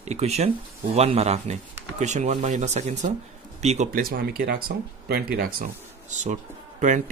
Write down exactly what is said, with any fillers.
equation one में राख्ने equation one में हेर्न सकिन्छ p को प्लेस में हामी के राख्छौं ट्वेन्टी राख्छौं सो ट्वेन्टी